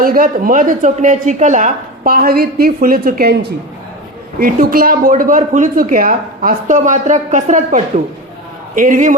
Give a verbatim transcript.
अलगद मध चोखण्याची कला पाहावी ती फुलचुक्यांची. इटुकला बोटभर फुलचुक्या असतो मात्र कसरत पट्टू. एरवी